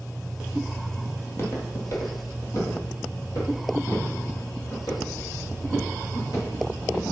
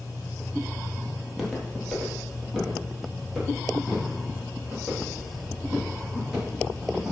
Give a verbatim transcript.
(no speech)